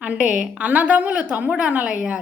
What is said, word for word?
అంటే అన్నదమ్ములు తమ్ముడు అనలయ్యారు.